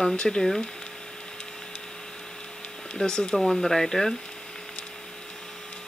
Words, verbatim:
fun to do. This is the one that I did.